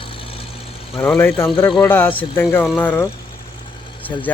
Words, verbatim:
మన వాళ్ళు అయితే అందరూ కూడా సిద్ధంగా ఉన్నారు. చాలా